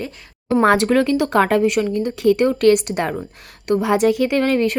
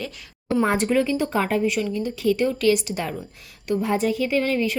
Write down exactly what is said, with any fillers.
তো মাছগুলো কিন্তু কাটা ভীষণ, কিন্তু খেতেও টেস্ট দারুণ। তো ভাজা খেতে মানে ভীষণ